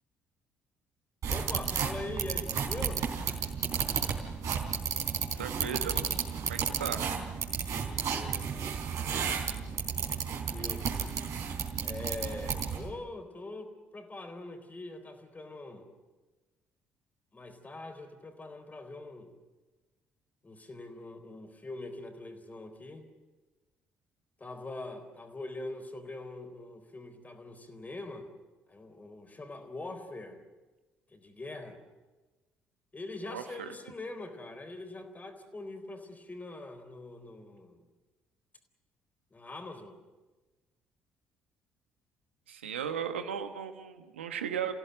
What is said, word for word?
Opa, fala aí, e aí, tranquilo? Tranquilo? Como é que tá? Tranquilo. É, tô, tô preparando aqui, já tá ficando mais tarde, eu tô preparando para ver um, um, cinema, um, um filme aqui na televisão aqui. Tava, tava olhando sobre um, um filme que tava no cinema, um, um, chama Warfare, que é de guerra. Ele já saiu do cinema, cara. Ele já tá disponível para assistir na, no, no, na Amazon. Sim, eu, eu não, não, não cheguei a